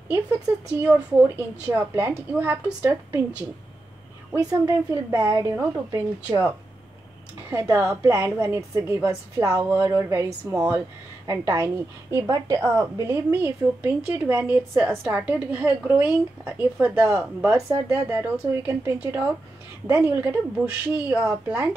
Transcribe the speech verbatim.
If it's a three or four inch uh, plant, you have to start pinching. We sometimes feel bad, you know, to pinch uh, the plant when it's uh, give us flower or very small and tiny. But uh, believe me, if you pinch it when it's uh, started uh, growing, uh, if uh, the buds are there, that also you can pinch it out, then you will get a bushy uh, plant